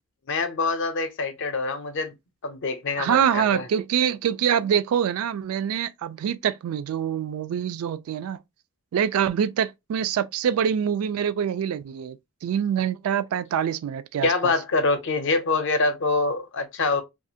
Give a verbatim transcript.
मैं बहुत ज्यादा एक्साइटेड हो रहा हूँ, मुझे अब देखने का मन हाँ कर रहा हाँ, है। क्योंकि क्योंकि आप देखोगे ना, मैंने अभी तक में जो मूवीज जो होती है ना, लाइक अभी तक में सबसे बड़ी मूवी मेरे को यही लगी है, तीन घंटा पैंतालीस मिनट के क्या बात आसपास। करो, केजीएफ वगैरह को अच्छा